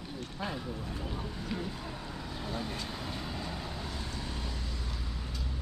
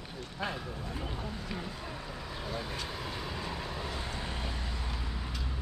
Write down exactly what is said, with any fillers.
(no speech)